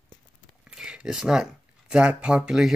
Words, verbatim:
It's not that popular here.